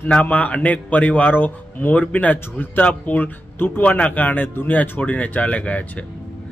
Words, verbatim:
નામાં અનેક પરિવારો મોરબીના ઝૂલતા પુલ તૂટવાના કારણે દુનિયા છોડીને ચાલે ગયા છે।